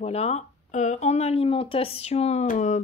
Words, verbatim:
Voilà. Euh, en alimentation, euh,